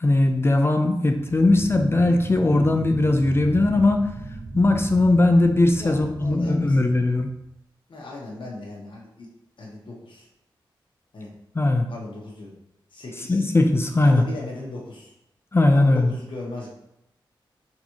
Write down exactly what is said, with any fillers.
hani devam ettirilmişse belki oradan bir biraz yürüyebilirler ama maksimum ben de bir Ya sezon ö- onlar ömür veriyorum. ha, aynen ben de yani hani, hani dokuz. Hani Aynen. pardon dokuz diyorum. sekiz. sekiz Hadi aynen. bilemedin dokuz. Aynen öyle. dokuz görmez